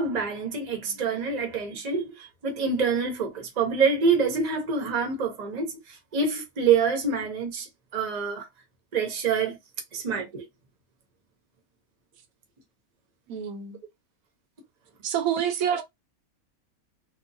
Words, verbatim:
balancing external attention with internal focus. Popularity doesn't have to harm performance if players manage uh, pressure smartly. Hmm. So, who is your